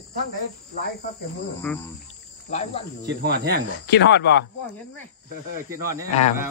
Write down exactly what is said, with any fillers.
ทั้งไหนหลายครับแต่มือหลายวันอยู่คิดฮอดแห้งบ่คิดฮอดบ่บ่เห็นไหมคิดฮอดแห้ง